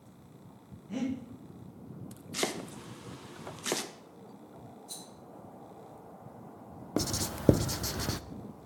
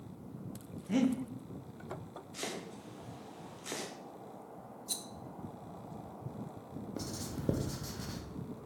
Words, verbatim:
(no speech)